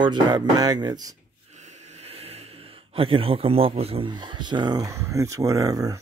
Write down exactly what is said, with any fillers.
boards that have magnets, I can hook them up with them. So it's whatever.